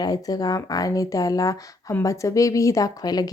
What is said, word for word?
करायचं काम आणि त्याला हंबाचं बेबीही दाखवायला